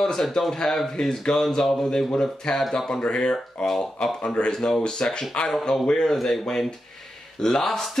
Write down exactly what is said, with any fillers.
Notice I don't have his guns, although they would have tabbed up under here, well, up under his nose section. I don't know where they went. Lost